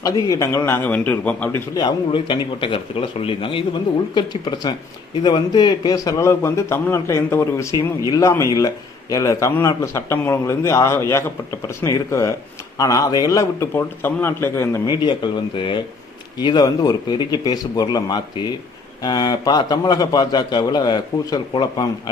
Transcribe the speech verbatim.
அதிக இடங்கள் நாங்கள் வென்றிருப்போம் அப்படின்னு சொல்லி அவங்களுடைய தனிப்பட்ட கருத்துக்களை சொல்லியிருந்தாங்க. இது வந்து உள்கட்சி பிரச்சனை. இதை வந்து பேசுகிற அளவுக்கு வந்து தமிழ்நாட்டில் எந்த ஒரு விஷயமும் இல்லாமல் இல்லை. இல்லை, தமிழ்நாட்டில் சட்டம் ஒழுங்குலேருந்து ஆக ஏகப்பட்ட பிரச்சனை இருக்க. ஆனால் அதையெல்லாம் விட்டு போட்டு தமிழ்நாட்டில் இருக்கிற இந்த மீடியாக்கள் வந்து இதை வந்து ஒரு பெரிய பேசு பொருளை மாற்றி பா தமிழக பாஜகவில் கூச்சல் குழப்பம்